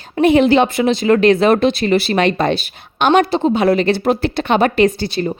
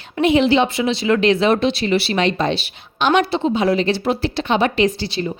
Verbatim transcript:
মানে হেলদি অপশনও ছিল, ডেজার্টও ছিল, সিমাই পায়েস। আমার তো খুব ভালো লেগেছে, প্রত্যেকটা খাবার টেস্টি ছিল।